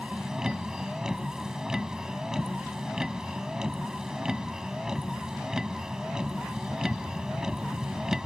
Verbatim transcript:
(no speech)